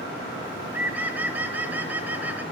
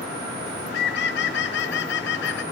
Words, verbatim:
(no speech)